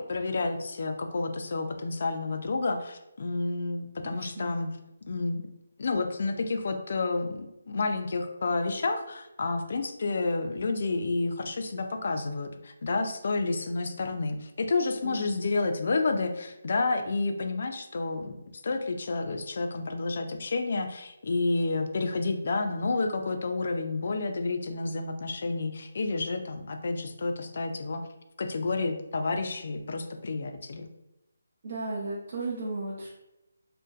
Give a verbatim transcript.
проверять э, какого-то своего потенциального друга, м, потому что, м, ну вот на таких вот э, маленьких а, вещах, а, в принципе, люди и хорошо себя показывают, да, с той или с иной стороны. И ты уже сможешь сделать выводы, да, и понимать, что стоит ли чело- с человеком продолжать общение и переходить, да, на новый какой-то уровень более доверительных взаимоотношений, или же там, опять же, стоит оставить его в категории товарищей, просто приятелей. Да, я тоже думаю, вот